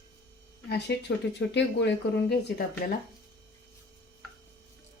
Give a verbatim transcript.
असे छोटे छोटे गोळे करून घ्यायचे आपल्याला.